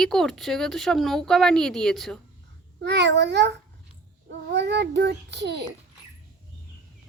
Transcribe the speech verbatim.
কি করছো? এগুলো তো সব নৌকা বানিয়ে দিয়েছো। মা এগুলো এগুলো ধুচ্ছি।